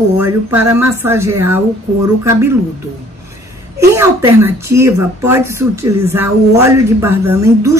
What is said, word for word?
óleo para massagear o couro cabeludo. Em alternativa, pode-se utilizar o óleo de bardana industrial